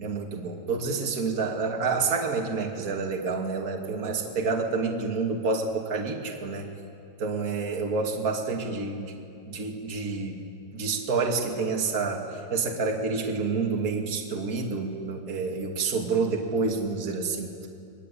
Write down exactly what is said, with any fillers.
É muito bom. Todos esses filmes da, da- a saga Mad Max, ela é legal, né? Ela tem uma, essa pegada também de mundo pós-apocalíptico, né? Então, é, eu gosto bastante de, de, de, de, de histórias que têm essa, essa característica de um mundo meio destruído, é, e o que sobrou depois, vamos dizer assim.